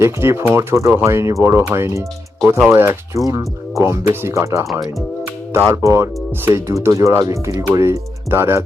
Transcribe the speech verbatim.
একটি ফোঁড় ছোট হয়নি, বড় হয়নি, কোথাও এক চুল কম বেশি কাটা হয়নি। তারপর সেই জুতো জোড়া বিক্রি করে তার